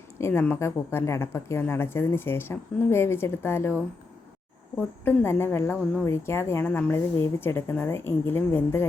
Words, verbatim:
ഇനി നമുക്ക് കുക്കറിൻ്റെ അടപ്പൊക്കെ ഒന്ന് അടച്ചതിന് ശേഷം ഒന്ന് വേവിച്ചെടുത്താലോ. ഒട്ടും തന്നെ വെള്ളം ഒന്നും ഒഴിക്കാതെയാണ് നമ്മളിത് വേവിച്ചെടുക്കുന്നത്. എങ്കിലും വെന്ത്